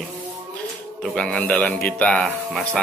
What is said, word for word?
Tukang andalan kita, Mas